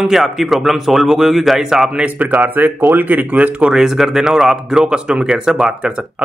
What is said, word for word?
कि आपकी problem solve हो गई होगी गाइस। आपने इस प्रकार से कॉल की रिक्वेस्ट को रेज कर देना और आप ग्रो कस्टमर केयर से बात कर सकते हैं।